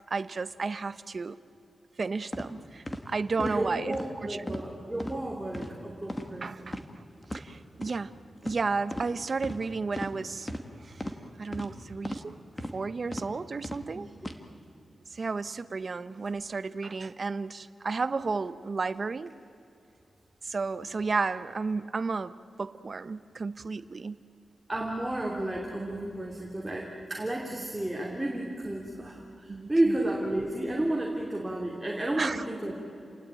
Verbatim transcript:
I just I have to finish them. I don't know why. It's torture. You're more of like a book person. Yeah, yeah. I started reading when I was, I don't know, three, four years old or something. So yeah, I was super young when I started reading, and I have a whole library. So so yeah, I'm I'm a bookworm completely. I'm more of like a movie person because I, I like to see it. And maybe because maybe because I'm lazy. I don't want to think about it. I, I don't want to think of